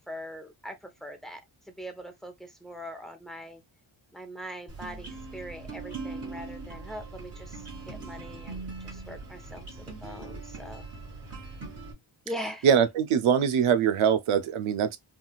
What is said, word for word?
prefer I prefer that to be able to focus more on my my mind, body, spirit, everything rather than, huh, let me just get money and just work myself to the bone. So yeah. Yeah, and I think as long as you have your health, that's I mean, that's